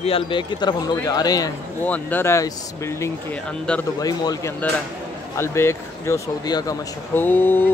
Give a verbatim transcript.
अभी अलबेग की तरफ हम लोग जा रहे हैं, वो अंदर है इस बिल्डिंग के अंदर, दुबई मॉल के अंदर है अलबेग, जो सऊदीया का मशहूर